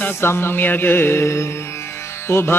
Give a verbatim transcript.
सम्यग्